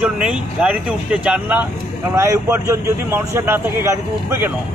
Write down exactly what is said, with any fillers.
নেই, গাড়িতে উঠতে চান না, কারণ আয় উপার্জন যদি মানুষের না থাকে গাড়িতে উঠবে কেন?